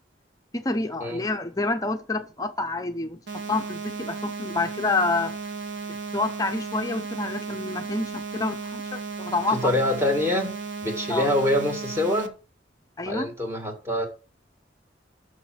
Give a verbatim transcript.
في طريقة اللي إمم. هي زي ما أنت قُلت كده بتتقطّع عادي وتحطها في الزيت يبقى سُخن وبعد كده توطّي عليه شوية وتسيبها لغاية لمّا تنشف كده وتتحمّر بتبقى طعمها في طريقة خطير. تانية بتشيليها آه. وهي نُص سِوَى، بعدين أيوه. تقومي حاطّاها